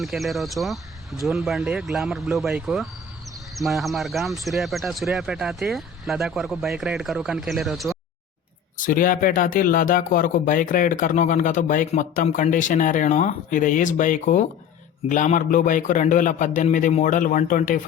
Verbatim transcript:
के ले रहो जून बंडी ग्लैमर ब्लू बाइक मैं हमारे गांव सूर्यापेट सूर्यापेट आती लद्दाख वरकू बाइक राइड करू कन के ले रहो सूर्यापेट आती लद्दाख वरकू बाइक राइड करनो कనుక तो बाइक మొత్తం कंडीशन ఏరేనో ఇది is bike glamour blue bike రెండు వేల పద్దెనిమిది మోడల్ వన్ ట్వంటీ